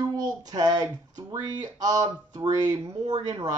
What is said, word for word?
dual tag, three of three, Morgan Riley.